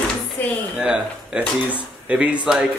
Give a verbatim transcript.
insane. Yeah, if he's if he's like